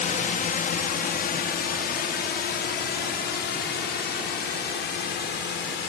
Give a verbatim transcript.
(no speech)